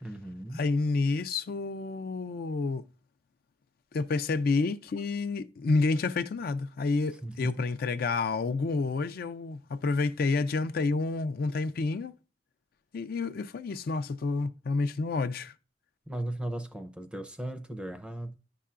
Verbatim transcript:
Uhum. Aí nisso eu percebi que ninguém tinha feito nada. Aí eu, para entregar algo hoje, eu aproveitei e adiantei um, um tempinho e, e, e foi isso. Nossa, eu tô realmente no ódio. Mas no final das contas, deu certo, deu errado?